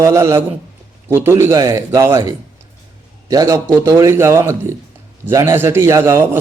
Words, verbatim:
गावाला लागून कोतवली गाव आहे गाव आहे त्या गाव कोतवली गावामध्ये जाण्यासाठी या गावापासून